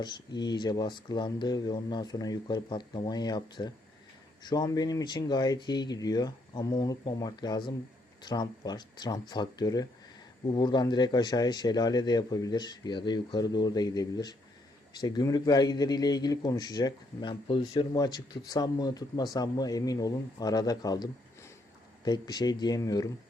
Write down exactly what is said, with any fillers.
iyice baskılandı ve ondan sonra yukarı patlamayı yaptı. Şu an benim için gayet iyi gidiyor ama unutmamak lazım, Trump var, Trump faktörü. Bu buradan direkt aşağıya şelale de yapabilir ya da yukarı doğru da gidebilir. İşte gümrük vergileriyle ilgili konuşacak. Ben pozisyonumu açık tutsam mı tutmasam mı emin olun arada kaldım. Pek bir şey diyemiyorum.